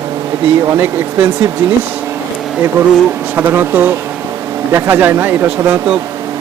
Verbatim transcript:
এটি অনেক এক্সপেন্সিভ জিনিস। এ গরু সাধারণত দেখা যায় না, এটা সাধারণত